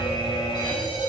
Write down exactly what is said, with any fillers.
(no speech)